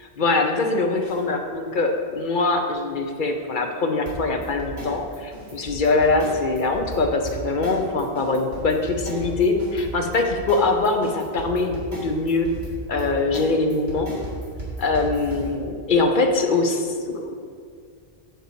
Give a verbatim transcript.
Voilà, donc ça, c'est le reformer. Donc, heu, moi, je l'ai fait pour la première fois il y a pas longtemps. Je me suis dit: «Oh là là, c'est la honte, quoi», parce que vraiment, enfin, faut avoir une bonne flexibilité. Enfin, c'est pas qu'il faut avoir, mais ça permet du coup de mieux, heu, gérer les mouvements. Hem et en fait, auss